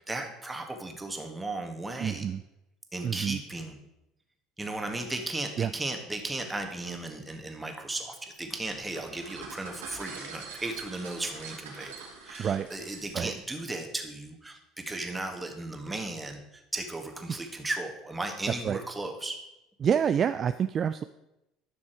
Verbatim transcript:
that probably goes a long way Mhm. in Mhm. keeping you know what I mean? They can't they Yeah. can't they can't IBM and and and Microsoft you. They can't, "Hey, I'll give you the printer for free, but you're gonna pay through the nose for ink and paper." Right. They they Right. can't do that to you because you're not letting the man take over complete control. Am I That's anywhere right. close? Yeah, yeah, I think you're absol